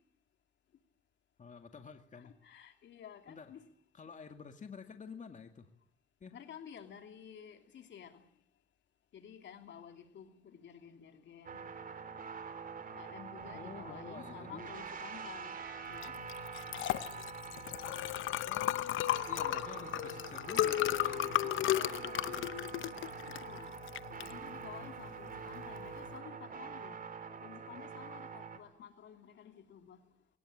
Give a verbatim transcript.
Oh, mata kan. Iya kan? Bentar, Dis- kalau air bersih mereka dari mana itu? Ya, Mereka ambil dari sisir. Jadi kadang bawa gitu berjergen-jergen. Kadang juga oh dibawain bawa sama ya. polisi pantai. Ya. Oh, iya mereka mesti pesisir dulu kalau air bersih itu dari sumber itu. Ini dibawain sama polisi pantai. Mereka selalu patroli. Polisi pantai selalu ada buat patroli mereka di situ buat